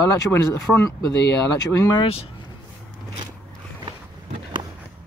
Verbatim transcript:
Electric windows at the front with the uh, electric wing mirrors.